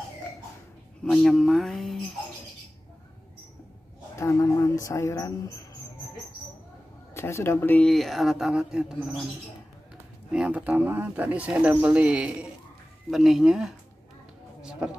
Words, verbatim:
menyemai tanaman sayuran. Saya sudah beli alat-alatnya teman-teman. Ini yang pertama, tadi saya udah beli benihnya seperti